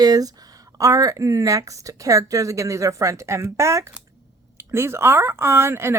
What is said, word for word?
is our next characters. Again, these are front and back. These are on an